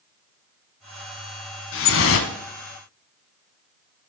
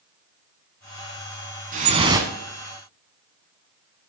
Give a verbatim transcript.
(no speech)